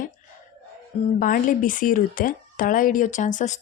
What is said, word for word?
ಬಾಣಲೆ ಬಿಸಿ ಇರುತ್ತೆ, ತಳ ಹಿಡಿಯೋ ಚಾನ್ಸಸ್